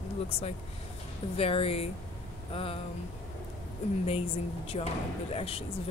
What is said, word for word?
It looks like a very um, amazing job. It actually is very